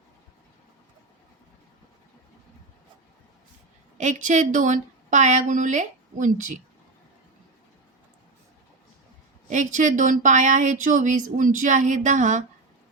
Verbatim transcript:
एक छेद दोन पाया गुणुले उंची. एक छेद दोन पाया आहे चोवीस, उंची आहे दहा,